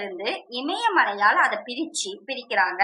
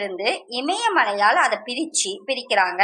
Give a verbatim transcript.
இருந்து இமயமலையால் அதை பிரிச்சு பிரிக்கிறாங்க.